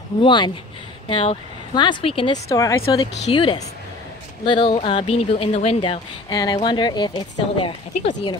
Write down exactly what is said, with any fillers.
one. Now, last week in this store, I saw the cutest little uh, Beanie Boo in the window, and I wonder if it's still there. I think it was a unicorn.